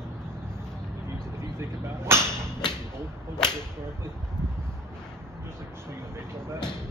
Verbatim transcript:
If you think about it, hold, hold the grip correctly, just like a swing of a baseball bat.